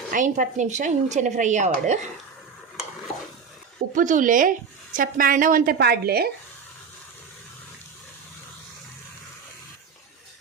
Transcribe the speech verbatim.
ಐನು ಪತ್ತು ನಿಮಿಷ ಇಂಚೆನೆ ಫ್ರೈ ಆವಾಡು ಉಪ್ಪು ತೂಲೆ ಚಪ್ ಮಾಡ್ನ ಒಂತೆ ಪಾಡ್ಲೆ